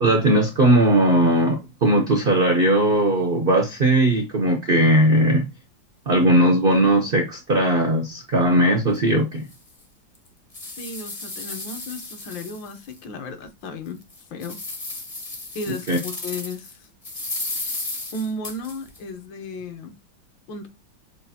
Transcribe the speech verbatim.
O sea, tienes como, como tu salario base y como que algunos bonos extras cada mes o así, ¿o qué? Sí, o sea, tenemos nuestro salario base que la verdad está bien feo. Y Ok. después un bono es de punto.